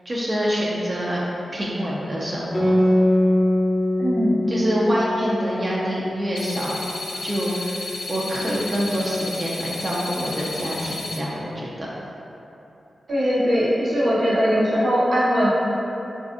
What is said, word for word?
就是选择平稳的生活，嗯就是外面的压力越少，就我可以更多时间来照顾我的家庭，这样我觉得。对对对，就是我觉得有时候安稳